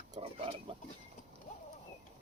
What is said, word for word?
Kar daar.